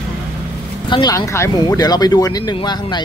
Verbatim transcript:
ข้างหลังขายหมูเดี๋ยวเราไปดูนิดนึงว่าข้างใน